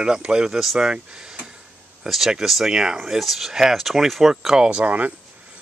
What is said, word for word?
Up play with this thing. Let's check this thing out. It has twenty-four calls on it.